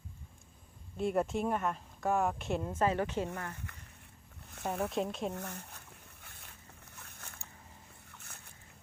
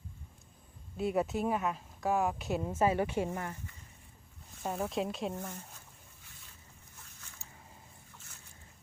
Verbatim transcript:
ดีกว่าทิ้งอะค่ะก็เข็นใส่รถเข็นมาใส่รถเข็นเข็นมา